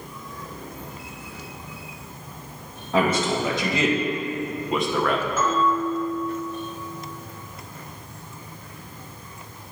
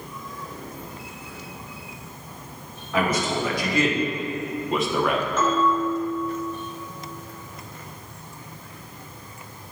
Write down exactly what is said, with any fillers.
I was told that you did, was the rep.